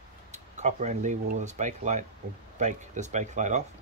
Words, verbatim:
copper and leave all this Bakelite, or bake this Bakelite off.